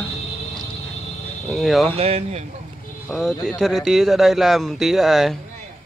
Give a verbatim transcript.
Hiểu. Lên hiện. Ờ, tí theo tí ra đây làm tí này.